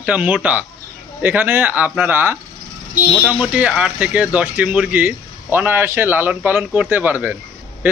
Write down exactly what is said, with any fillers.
একটা মোটা, এখানে আপনারা মোটামুটি আট থেকে দশটি মুরগি অনায়াসে লালন পালন করতে পারবেন।